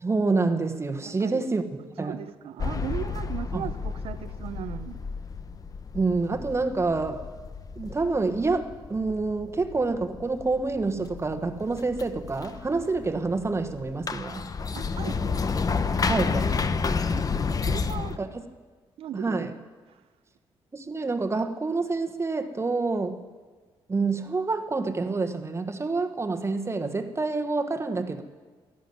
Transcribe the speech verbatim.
そうなんですよ。不思議ですよね。そうですか。あ、みんななんかますます国際的そうなのに。うん、あとなんか多分いや、うん、結構なんかここの公務員の人とか学校の先生とか話せるけど話さない人もいますよ。はい。はい。私ね、なんか学校の先生と、うん、小学校の時はそうでしたね。なんか小学校の先生が絶対英語わかるんだけど、